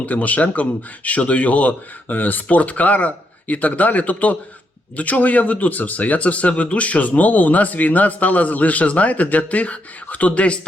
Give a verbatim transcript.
Тимошенком щодо його е, спорткара і так далі. Тобто, до чого я веду це все? Я це все веду, що знову у нас війна стала лише, знаєте, для тих, хто десь